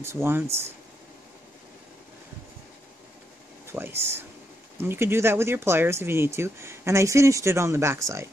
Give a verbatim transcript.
once, twice. And you can do that with your pliers if you need to. And I finished it on the back side.